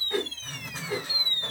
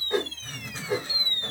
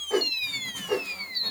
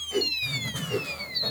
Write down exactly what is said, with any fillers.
(no speech)